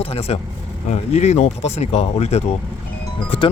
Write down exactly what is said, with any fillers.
다녔어요. 예, 일이 너무 바빴으니까 어릴 때도. 예, 그때는